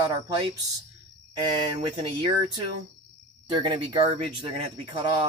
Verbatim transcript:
out our pipes, and within a year or two, they're going to be garbage, they're going to have to be cut off.